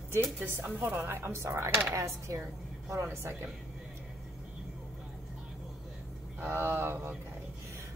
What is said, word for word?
did this. Um, hold on. I, I'm sorry. I gotta ask here. Hold on a second. Oh, okay.